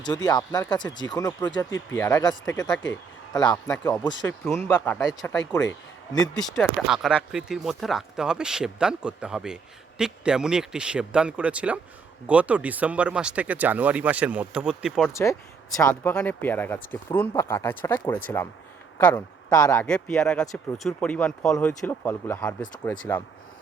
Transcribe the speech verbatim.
যদি আপনার কাছে যে কোনো প্রজাতির পেয়ারা গাছ থেকে থাকে তাহলে আপনাকে অবশ্যই প্রুন বা কাটাই ছাঁটাই করে নির্দিষ্ট একটা আকার আকৃতির মধ্যে রাখতে হবে, শেপদান করতে হবে। ঠিক তেমনই একটি শেপদান করেছিলাম গত ডিসেম্বর মাস থেকে জানুয়ারি মাসের মধ্যবর্তী পর্যায়ে ছাদ বাগানে পেয়ারা গাছকে প্রুন বা কাটাই ছাঁটাই করেছিলাম, কারণ তার আগে পেয়ারা গাছে প্রচুর পরিমাণ ফল হয়েছিল, ফলগুলো হারভেস্ট করেছিলাম।